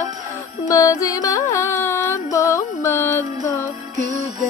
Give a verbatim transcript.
마지막 한 번만 더 그대